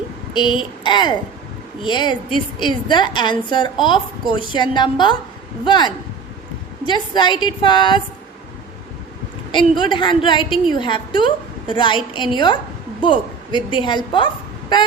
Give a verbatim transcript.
A L. Yes, this is the answer of question number one. Just write it fast. In good handwriting, you have to write in your book with the help of